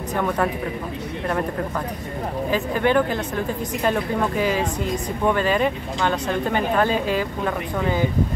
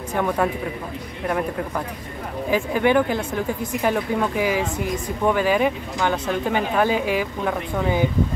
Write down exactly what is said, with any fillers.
Siamo tanti preoccupati, veramente preoccupati. È, è vero che la salute fisica è lo primo che si, si può vedere, ma la salute mentale è una ragione